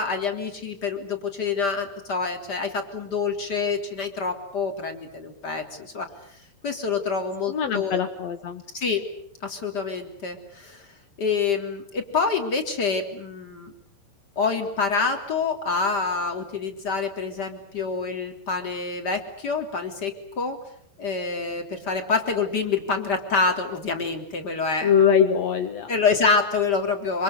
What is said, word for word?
Agli amici per dopo cena, non so, ehm, cioè hai fatto un dolce, ce n'hai troppo, prenditene un pezzo, insomma questo lo trovo Ma è una bella molto cosa. sì, assolutamente. Ehm, e poi invece, mhmm, ho imparato a utilizzare per esempio il pane vecchio, il pane secco, ehm, per fare a parte col bimby il pangrattato, ovviamente quello è Uh, hai voglia. quello esatto, quello proprio